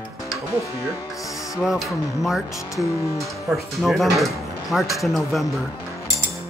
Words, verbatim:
Almost a year. Well, from March to March to November. January. March to November.